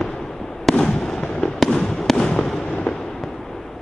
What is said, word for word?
(no speech)